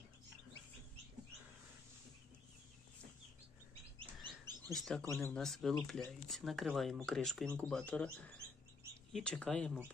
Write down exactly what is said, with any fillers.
Ось так вони в нас вилупляються. Накриваємо кришкою інкубатора і чекаємо,